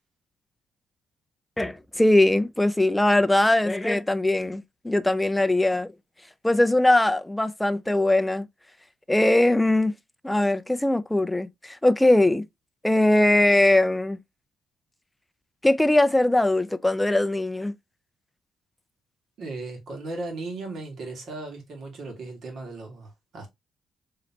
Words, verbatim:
Sí, pues sí, la verdad es que también, yo también la haría. Pues es una bastante buena. Em, a ver, ¿qué se me ocurre? Ok. em, ¿Qué querías hacer de adulto cuando eras niño? Eh, cuando era niño me interesaba, viste, mucho lo que es el tema de los